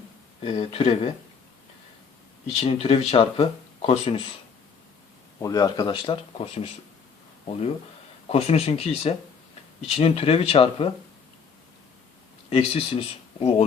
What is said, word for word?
e, türevi, içinin türevi çarpı kosinüs oluyor arkadaşlar. Kosinüs oluyor. Kosinüsünki ise içinin türevi çarpı eksi sinüs u oluyor.